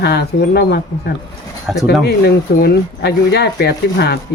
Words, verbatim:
หาศูนย์เรามาสั่นแล้วก็มีหนึ่งศูนย์อายุย่ายแปดสิบห้าปี